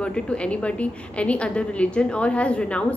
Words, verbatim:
converted to anybody, any other religion, or has renounced